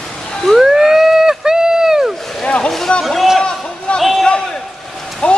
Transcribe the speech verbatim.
야, 홍준아, 홍준아, 홍준아, 홍준아.